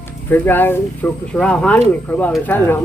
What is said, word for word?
คือได้สุขสุราหันเขาบอกว่าฉันเนาะ